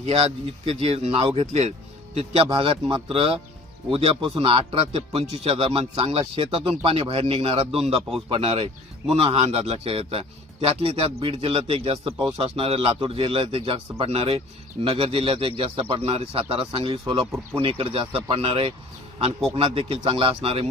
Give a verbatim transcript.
या इतके जे नाव घेतले तितक्या भागात मात्र उद्यापासून अठरा ते पंचवीसच्या दरम्यान चांगला शेतातून पाणी बाहेर निघणारा दोनदा पाऊस पडणार आहे म्हणून हा अंदाज लक्षात येतो. त्यातली त्यात बीड जिल्ह्यात एक जास्त पाऊस असणार आहे, लातूर जिल्ह्यात एक जास्त पडणार आहे, नगर जिल्ह्यात एक जास्त पडणार आहे, सातारा सांगली सोलापूर पुणेकडे जास्त पडणार आहे आणि कोकणात देखील चांगला असणार आहे.